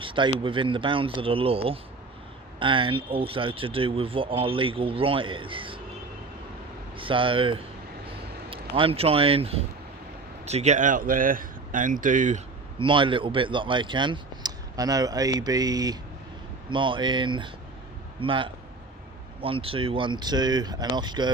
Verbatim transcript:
stay within the bounds of the law, and also to do with what our legal right is. So I'm trying to get out there and do my little bit that I can. I know A B, Martin, Matt one two one two and Oscar